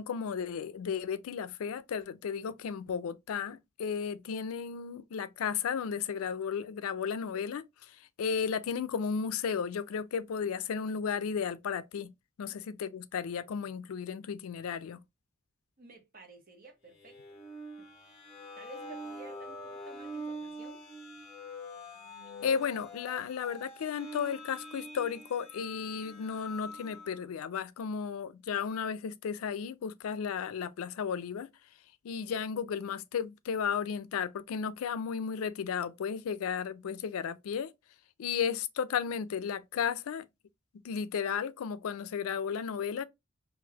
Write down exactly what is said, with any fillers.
como de, de Betty la Fea. Te, te digo que en Bogotá eh, tienen la casa donde se grabó, grabó la novela, eh, la tienen como un museo. Yo creo que podría ser un lugar ideal para ti. No sé si te gustaría como incluir en tu itinerario. Me parecería perfecto. Tal vez me pudiera dar un poquito más de información. Eh, bueno, la, la verdad queda en todo el casco histórico y no, no tiene pérdida. Vas como ya una vez estés ahí, buscas la, la Plaza Bolívar y ya en Google Maps te, te va a orientar porque no queda muy, muy retirado. Puedes llegar, puedes llegar a pie y es totalmente la casa literal como cuando se grabó la novela.